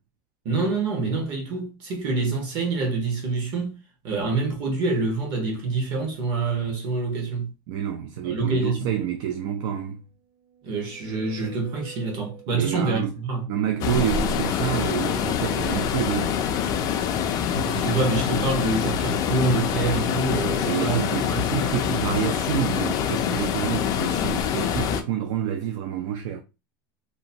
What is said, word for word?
Non, non, non, mais non, pas du tout. Tu sais que les enseignes là, de distribution, euh, un même produit, elles le vendent à des prix différents selon la, selon la location, Mais non, ça euh, dépend des localisation. enseignes, mais quasiment pas, hein. Euh, je, je te prends que si. Attends. Bah, de toute Mais façon, on un, vérifiera. un McDo et un C M A, ils vendent pas du même prix, hein. Ouais, mais je te parle de genre Carrefour, Leclerc et tout, euh, c'est pas. Il y aura une petite variation, mais je pense que les gens, si, si, si, au point de rendre la vie vraiment moins chère.